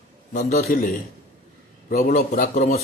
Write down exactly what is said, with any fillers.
ନନ୍ଦ ଥିଲେ ପ୍ରବଳ ପରାକ୍ରମ